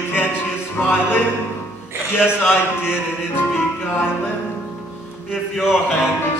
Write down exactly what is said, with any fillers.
Catch you smiling, yes I did, and it's beguiling. If your hand is